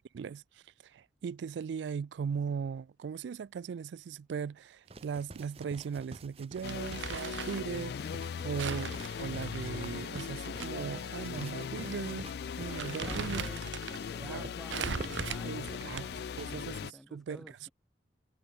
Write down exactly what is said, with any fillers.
inglés. Y te salía ahí como, como si, o sea, canciones así súper, las, las tradicionales, la que Just a Bitter, o, o la de, o sea, así como I'm on a winner, I'm on a winner, de ABBA, de Miles, de ABBA, cosas así súper casuales.